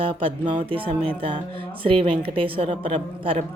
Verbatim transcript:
పద్మావతి సమేత శ్రీ వెంకటేశ్వర పర పర